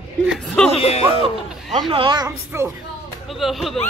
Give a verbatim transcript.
Oh, yeah. I'm not, I'm still. Hold on, hold on.